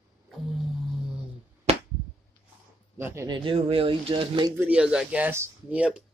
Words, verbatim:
Um, nothing to do really, just make videos, I guess. Yep.